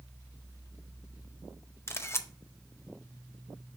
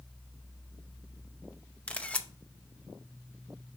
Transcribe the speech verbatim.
(no speech)